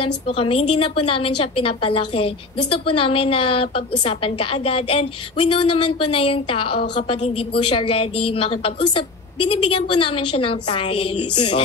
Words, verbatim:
po kami, hindi na po namin siya pinapalaki. Gusto po namin na pag-usapan kaagad. And we know naman po na yung tao kapag hindi po siya ready makipag-usap, binibigyan po namin siya ng time. Mm.